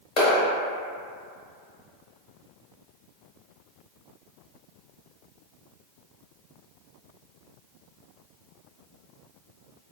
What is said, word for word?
(no speech)